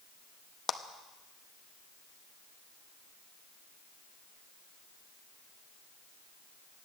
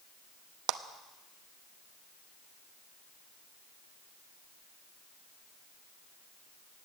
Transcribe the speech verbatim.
(no speech)